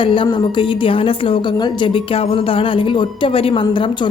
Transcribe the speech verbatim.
എല്ലാം നമുക്ക് ഈ ധ്യാന ശ്ലോകങ്ങൾ ജപിക്കാവുന്നതാണ്. അല്ലെങ്കിൽ ഒറ്റ വരി മന്ത്രം